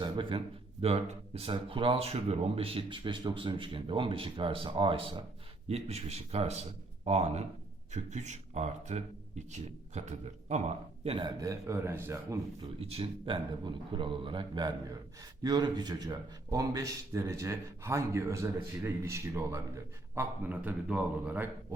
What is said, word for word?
Bakın dört. Mesela kural şudur. on beş, yetmiş beş, doksan üçgeninde on beşin karşısı A ise yetmiş beşin karşısı A'nın kök üç artı iki katıdır. Ama genelde öğrenciler unuttuğu için ben de bunu kural olarak vermiyorum. Diyorum ki çocuğa on beş derece hangi özel açıyla ilişkili olabilir? Aklına tabii doğal olarak